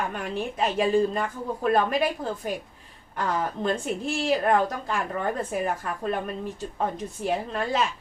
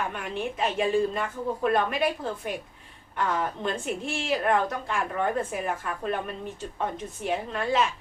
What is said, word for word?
ประมาณนี้แต่อย่าลืมนะคนเราไม่ได้เพอร์เฟกต์เหมือนสิ่งที่เราต้องการร้อยเปอร์เซ็นต์ละค่ะคนเรามันมีจุดอ่อนจุดเสียทั้งนั้นแหละ